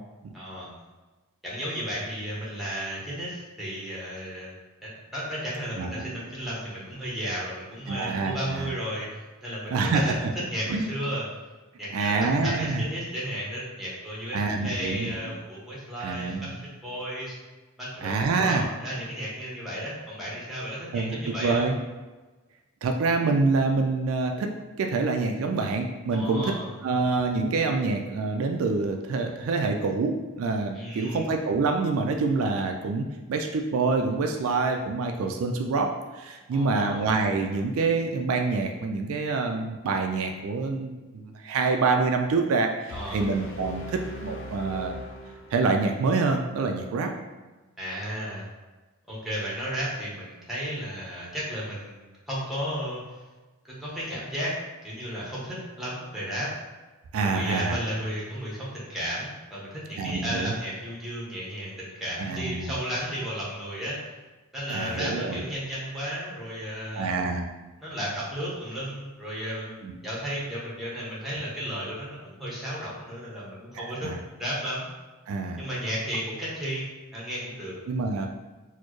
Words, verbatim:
Ờ, chẳng giấu gì bạn thì, ờ, mình là chín X thì, ờ, ờ, nói nói chẳng ra là mình là À. sinh năm chín lăm thì mình cũng hơi già rồi, mình cũng, À, ơ, à, ba mươi à. rồi, nên là mình cũng thích thích nhạc hồi xưa, nhạc, ờ, tám tám X, À! chín X chẳng hạn, đến nhạc của À, U-S-2-K, hiểu, hiểu. ơ, của Westlife, À. Backstreet Boys, Michael À! Jackson, đó, những cái nhạc như như vậy đó. Còn bạn thì sao? Bạn có thích nhạc Ồ, giống thật như tuyệt vậy hông? vời! Thật ra mình là mình, ờ, thích cái thể loại nhạc giống bạn, mình cũng thích, Ồ! ờ, những cái âm nhạc, ờ, đến từ thế thế hệ cũ, là, kiểu, không Ừm. phải cũ lắm nhưng mà nói chung là cũng Backstreet Boys, cũng Westlife, cũng Michael Learns to Rock. Nhưng mà Ồ! ngoài những cái ban nhạc và những cái, ơ, bài nhạc của hai ba mươi năm trước ra thì Ờ. mình còn thích một, ờ, thể loại nhạc mới hơn, đó là nhạc Rap. À, ô kê, bạn nói Rap thì mình thấy là chắc là mình không có có có cái cảm giác, kiểu như là, không thích lắm về Rap. À, Bởi vì, à, mình à. là người có người sống tình cảm và mình thích những À, cái, a, âm hiểu. nhạc du dương, nhẹ nhàng, tình cảm, đi À. sâu lắng đi vào lòng người á. Nên À, là hiểu Rap nó, rồi. kiểu, nhanh nhanh quá, rồi, ờ, À. nó lạc đập lướt tùm lum, rồi, ờ, Ừm. dạo thay dạo mình dạo này mình thấy là cái lời của nó nó cũng hơi sáo rỗng nữa nên là mình cũng không có thích À. Rap lắm. À. Nhưng mà nhạc thì cũng catchy, à, nghe cũng được. Nhưng mà